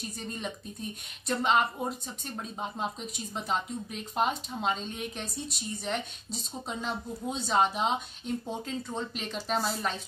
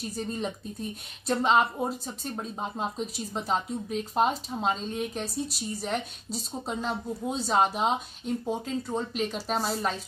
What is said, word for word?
चीज़ें भी लगती थी जब आप। और सबसे बड़ी बात मैं आपको एक चीज़ बताती हूँ, ब्रेकफास्ट हमारे लिए एक ऐसी चीज़ है जिसको करना बहुत ज़्यादा इम्पोर्टेंट रोल प्ले करता है हमारी लाइफ